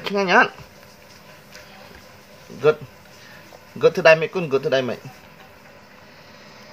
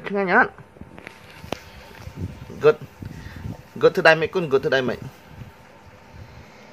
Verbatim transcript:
Nghe nhá. Good. Good to đây mày kun, good to đây mày.